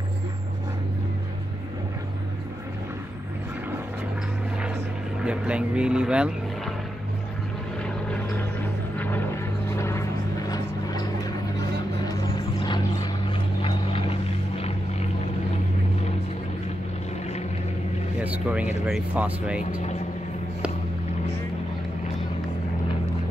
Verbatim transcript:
They're playing really well. They're scoring at a very fast rate.